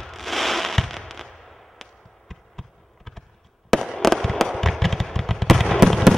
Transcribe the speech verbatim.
(no speech)